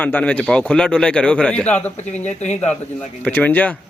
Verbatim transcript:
ਖਾਨਦਾਨ ਵਿੱਚ ਪਾਓ ਖੁੱਲਾ ਡੋਲਾ ਹੀ ਕਰਿਓ ਫਿਰ ਅੱਜ। ਦੱਸ ਦੋ ਪਚਵੰਜਾ ਤੁਸੀਂ ਦੱਸ ਦੋ ਜਿੰਨਾ ਕਹਿੰਦੇ। ਪਚਵੰਜਾ